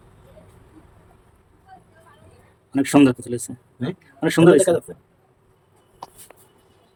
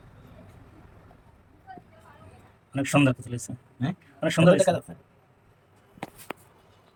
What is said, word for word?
অনেক সুন্দর পুতুল হয়েছে, অনেক সুন্দর দেখা যাচ্ছে।